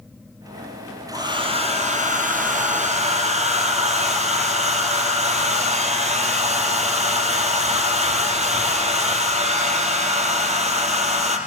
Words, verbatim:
(no speech)